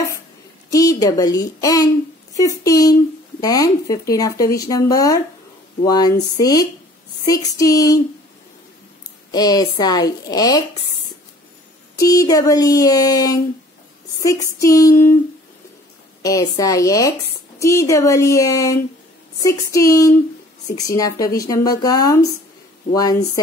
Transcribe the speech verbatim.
T double E N, fifteen. Then fifteen after which number? one, six, sixteen. S I X T double E N, sixteen. S I X T double E N, sixteen. sixteen after which number comes? one, seven.